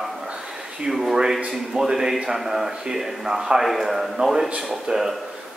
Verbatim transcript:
He rates in moderate and, uh, and uh, high uh, knowledge of the